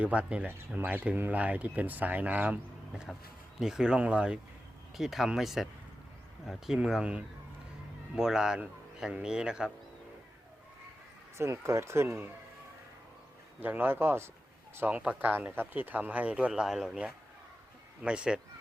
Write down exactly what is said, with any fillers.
วัดนี่แหละหมายถึงลายที่เป็นสายน้ำนะครับนี่คือร่องรอยที่ทำไม่เสร็จที่เมืองโบราณแห่งนี้นะครับซึ่งเกิดขึ้นอย่างน้อยก็สองประการนะครับที่ทำให้ลวดลายเหล่านี้ไม่เสร็จ